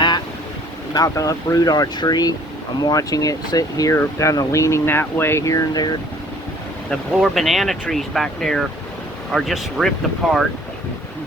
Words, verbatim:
About to uproot our tree. I'm watching it sit here, kind of leaning that way here and there. The poor banana trees back there are just ripped apart.